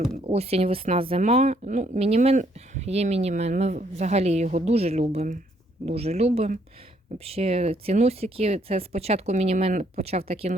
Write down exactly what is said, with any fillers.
осінь, весна, зима. Ну, мінімен є мінімен. Ми взагалі його дуже любимо. Дуже любимо. Взагалі, ці носики, це спочатку мінімен почав такі